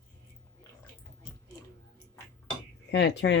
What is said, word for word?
Kind of turn